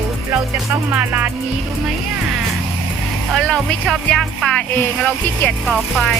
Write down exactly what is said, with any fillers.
เราจะต้องมาร้านนี้รู้ไหมอ่ะเออเราไม่ชอบย่างปลาเองเราขี้เกียจก่อไฟ